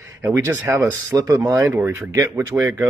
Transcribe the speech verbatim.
and we just have a slip of mind where we forget which way it goes.